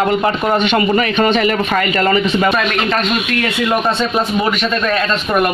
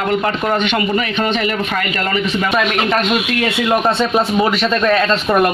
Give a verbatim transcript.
Double part করা আছে সম্পূর্ণ। এখানেও চাইলে ফাইল টাইল অনেক কিছু ব্যবহার। ইন্টারন্যাশনাল টিএসসি লক আছে প্লাস বোর্ডের সাথে অ্যাটাচ করা লক।